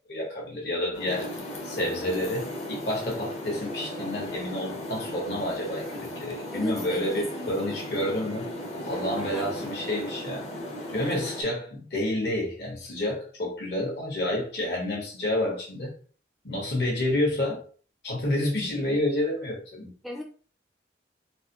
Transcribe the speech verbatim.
yakabilir ya da diğer sebzeleri ilk başta patatesin piştiğinden emin olduktan sonra mı acaba eklemek gerekiyor? Bilmiyorum, böyle bir fırın hiç gördün mü? Allah'ın belası bir şeymiş ya. Diyorum ya, sıcak değil değil. Yani sıcak çok güzel, acayip cehennem sıcağı var içinde. Nasıl beceriyorsa patates pişirmeyi beceremiyor.